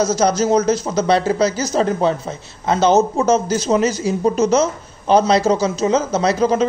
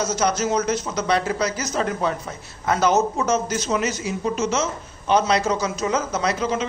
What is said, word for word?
as a charging voltage for the battery pack is thirteen point five, and the output of this one is input to the our microcontroller. The microcontroller